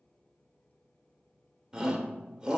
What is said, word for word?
(no speech)